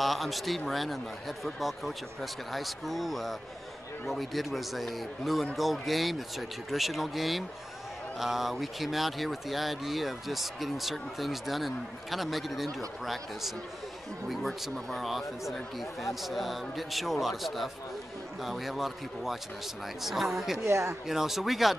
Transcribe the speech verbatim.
Uh, I'm Steve Moran. I'm the head football coach at Prescott High School. Uh, what we did was a blue and gold game. It's a traditional game. Uh, we came out here with the idea of just getting certain things done and kind of making it into a practice. And we worked some of our offense and our defense. Uh, we didn't show a lot of stuff. Uh, we have a lot of people watching us tonight, so uh, yeah. you know. So we got